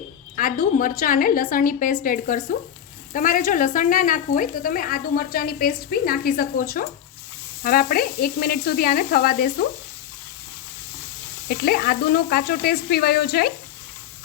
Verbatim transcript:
આદુ મરચાં અને લસણની પેસ્ટ એડ કરશું। તમારે જો લસણ ના નાખવું હોય તો તમે આદુ મરચાંની પેસ્ટ બી નાખી શકો છો। હવે આપણે એક મિનિટ સુધી આને થવા દેશું એટલે આદુનો કાચો ટેસ્ટ બી વયો જાય